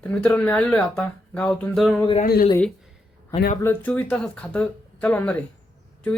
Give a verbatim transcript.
तर मित्रांनो मी आलेलो आहे आता गावातून, दळण वगैरे आणलेलं आहे आणि आपलं चोवीस तासात खातं चालू होणार आहे.